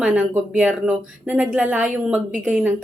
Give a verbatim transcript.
ng gobyerno na naglalayong magbigay ng